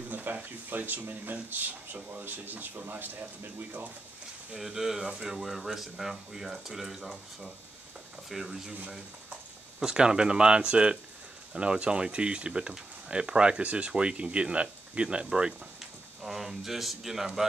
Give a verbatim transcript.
Given the fact you've played so many minutes so far this season, does it feel nice to have the midweek off? Yeah, it does. I feel well rested now. We got two days off, so I feel rejuvenated. What's kind of been the mindset? I know it's only Tuesday, but the, at practice this week and getting that getting that break. Um, just getting our body.